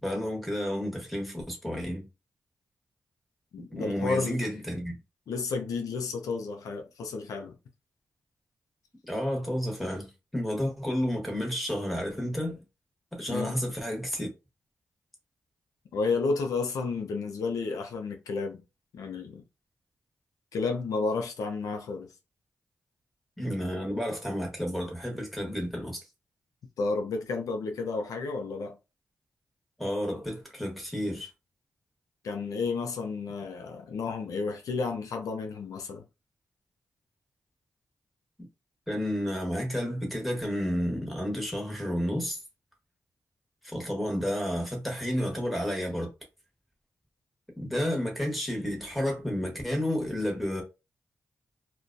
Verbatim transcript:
بقالهم كده هم داخلين في أسبوعين، ده الحوار ومميزين جدا يعني. لسه جديد، لسه طازة، ح- حصل حالا. اه طازة فعلا. الموضوع كله ما كملش شهر، عارف انت، شهر مم. حصل فيه حاجات كتير. وهي القطط أصلا بالنسبة لي أحلى من الكلاب يعني. الكلاب ما بعرفش أتعامل معاها خالص. انا أنا بعرف اتعامل مع الكلاب برضه، بحب الكلاب جدا اصلا. أنت ربيت كلب قبل كده أو حاجة ولا لأ؟ اه ربيت كلاب كتير. كان إيه مثلا؟ آه، نوعهم إيه؟ واحكي لي عن حبة منهم مثلا. كان معايا كلب كده، كان عنده شهر ونص، فطبعا ده فتح عينه يعتبر عليا برضه. ده ما كانش بيتحرك من مكانه الا